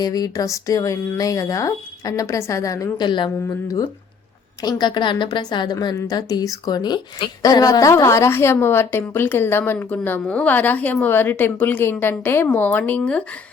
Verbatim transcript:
ఏవి ట్రస్ట్ అవి ఉన్నాయి కదా, అన్నప్రసాదానికి వెళ్ళాము ముందు. ఇంకా అక్కడ అన్నప్రసాదం అంతా తీసుకొని తర్వాత వారాహి అమ్మవారి టెంపుల్కి వెళ్దాం అనుకున్నాము. వారాహి అమ్మవారి టెంపుల్కి ఏంటంటే మార్నింగ్